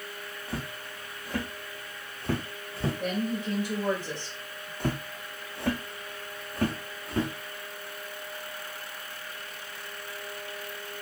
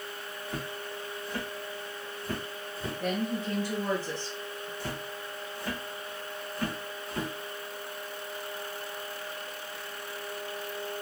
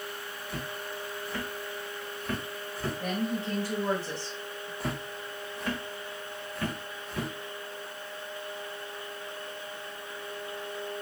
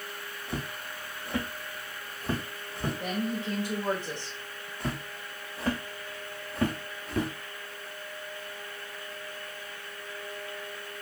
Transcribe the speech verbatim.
Then he came towards us.